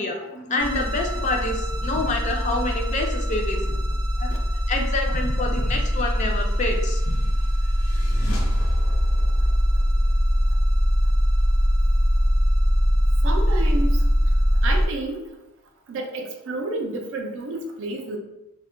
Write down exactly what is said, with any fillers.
here. And the best part is, no matter how many places we visit, excitement for the next one never fades. Sometimes I think that exploring different tourist places